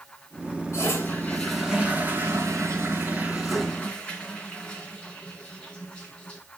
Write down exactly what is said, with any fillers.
(no speech)